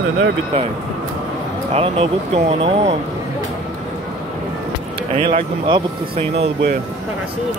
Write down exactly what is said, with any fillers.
And everything. I don't know what's going on. Ain't like them other casinos where